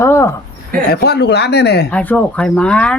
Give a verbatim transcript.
เออไอ้พ่อลูกหลานได้เนี่ยให้โชคให้หมาน